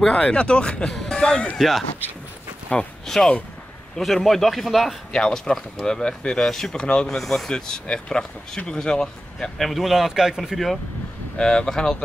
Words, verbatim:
Brian. Ja, toch? Ja. Oh. Zo. Dat was weer een mooi dagje vandaag. Ja, dat was prachtig. We hebben echt weer uh, super genoten met de Watch Dutch. Echt prachtig. Super gezellig. Ja. En wat doen we dan aan het kijken van de video? Uh, we gaan altijd